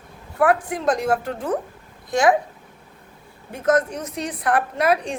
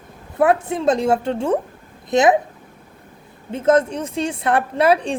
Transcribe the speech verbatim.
What symbol you have to do here? Because you see sharpener is